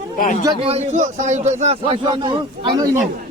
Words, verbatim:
Jual jual suak saya jual saya suak tu. Ano ini?